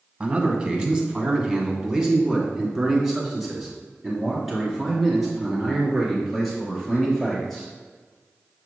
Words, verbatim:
On other occasions firemen handle blazing wood and burning substances and walk during five minutes on an iron grating placed over flaming faggots.